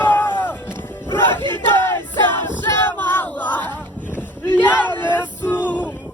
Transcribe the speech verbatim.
Прокидайся, вже мала, я несу